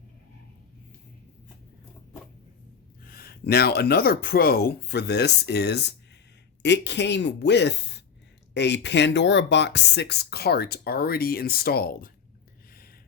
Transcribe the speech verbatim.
Now, another pro for this is it came with a Pandora Box six cart already installed.